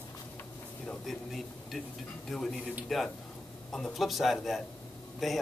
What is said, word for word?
you know, didn't need, didn't do what needed to be done. On the flip side of that,